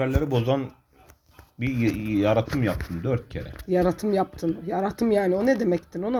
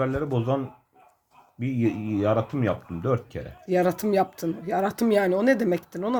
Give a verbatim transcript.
Seferleri bozan bir yaratım yaptım dört kere. Yaratım yaptın. Yaratım yani o ne demektin? Ona